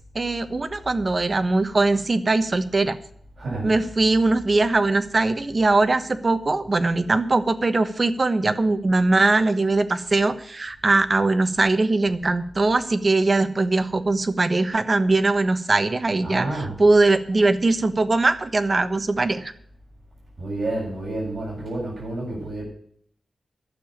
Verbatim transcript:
Eh, una cuando era muy jovencita y soltera. Me fui unos días a Buenos Aires y ahora hace poco, bueno, ni tampoco, pero fui con, ya con mi mamá, la llevé de paseo a, a Buenos Aires y le encantó, así que ella después viajó con su pareja también a Buenos Aires, ahí ya Ah, pudo de- divertirse un poco más porque andaba con su pareja. muy bien, muy bien. Bueno, qué bueno, qué bueno que pudieron